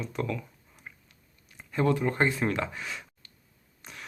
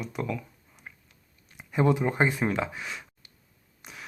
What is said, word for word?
또 해보도록 하겠습니다.